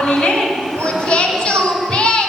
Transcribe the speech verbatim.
Pamili. Bucek, supit.